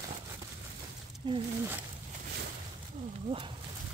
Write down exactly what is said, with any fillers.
And, oh.